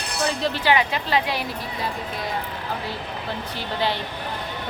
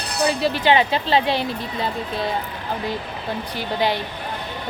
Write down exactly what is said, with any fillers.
થોડીક જો બિચારા ચકલા જાય એની બીક લાગે કે આપણે પંછી બધાય